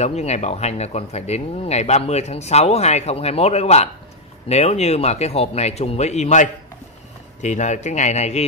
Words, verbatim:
Giống như ngày bảo hành là còn phải đến ngày ba mươi tháng sáu hai nghìn không trăm hai mươi mốt đấy các bạn. Nếu như mà cái hộp này trùng với email thì là cái ngày này ghi